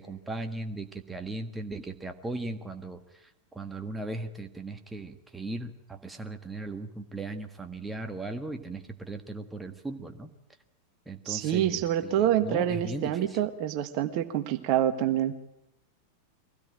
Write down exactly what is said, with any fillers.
acompañen, de que te alienten, de que te apoyen cuando, cuando alguna vez te tenés que, que ir a pesar de tener algún cumpleaños familiar o algo y tenés que perdértelo por el fútbol, ¿no? Entonces, Sí, sobre todo este, entrar no, en es bien este difícil. ámbito es bastante complicado también.